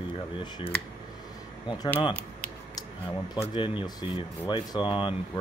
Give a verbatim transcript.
you have the issue, it won't turn on. Uh, when plugged in, you'll see the lights on.